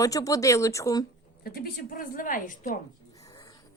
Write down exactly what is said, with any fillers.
Хочу подилочку. Та ти більше порозливаєш, Том.